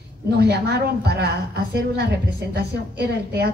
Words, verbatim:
Nos llamaron para hacer una representación, era el teatro